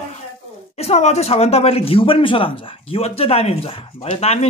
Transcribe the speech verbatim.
यसमा अझै छ भने तपाईँले घिउ पनि मिसाउँदा हुन्छ, घिउ अझै दामी हुन्छ। भयो दामी